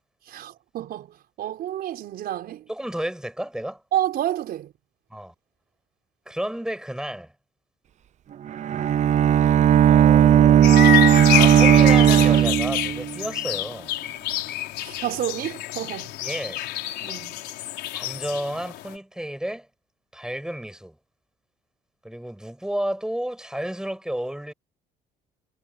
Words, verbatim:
어, 흥미진진하네. 조금 더 해도 될까? 내가? 어, 더 해도 돼. 어. 그런데 그날 자송이라는 여자가 눈에 띄었어요. 자송이? 예. 단정한 포니테일에 밝은 미소. 그리고 누구와도 자연스럽게 어울릴